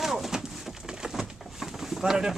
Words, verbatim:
Para